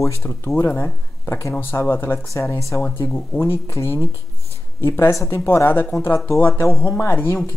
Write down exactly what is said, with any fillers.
boa estrutura, né? Para quem não sabe, o Atlético Cearense é o antigo Uniclinic. E para essa temporada contratou até o Romarinho, que